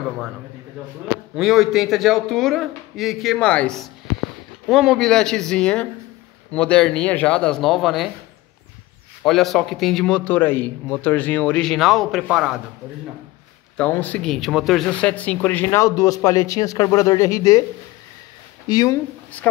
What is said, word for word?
Mano. um e oitenta de altura. E que mais? Uma mobiletezinha moderninha já, das novas, né? Olha só o que tem de motor aí. Motorzinho original ou preparado? Original. Então é o seguinte, o motorzinho setenta e cinco original, duas palhetinhas, carburador de R D e um escapamento.